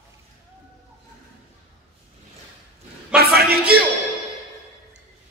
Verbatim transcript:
Mafanikio